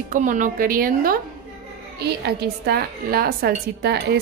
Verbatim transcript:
como no queriendo. Y aquí está la salsita